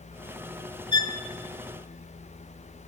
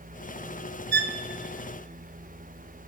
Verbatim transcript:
(no speech)